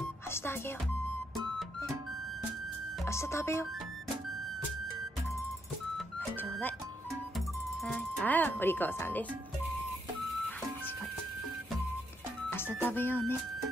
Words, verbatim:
明日あげよう。ね、明日食べよう。はい、ちょうだい。はい、ああ、お利口さんです。はい、賢い。明日食べようね。